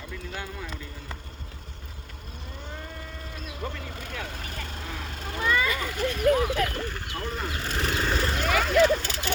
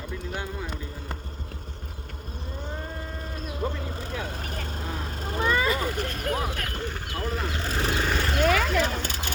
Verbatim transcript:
அப்படி நிதானமாக அப்படி வேணும். கோபி நீ பிடிக்காத. ஆ அவ்வளோதான்.